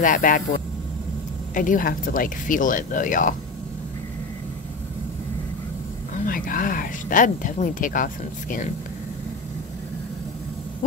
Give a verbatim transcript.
that bad boy. I do have to like feel it though, y'all. Oh my gosh, that'd definitely take off some skin.